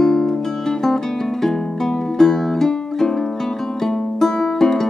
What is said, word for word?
(no speech)